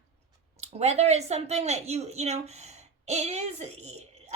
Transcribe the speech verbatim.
Whether it's something that you, you know, it is